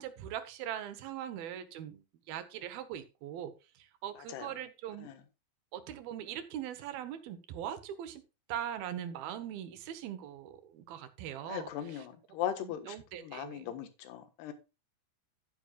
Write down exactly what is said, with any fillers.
이제 불확실한 상황을 좀 이야기를 하고 있고 어 맞아요. 그거를 좀 예. 어떻게 보면 일으키는 사람을 좀 도와주고 싶다라는 마음이 있으신 거 것 예 같아요. 그럼요. 어 도와주고 어 싶은 마음이 네네. 너무 있죠. 예.